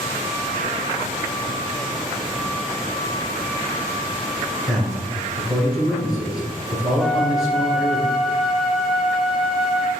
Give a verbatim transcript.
According to witnesses, to fall upon this small area